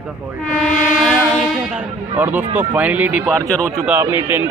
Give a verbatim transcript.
और दोस्तों finally departure हो चुका अपनी ट्रेन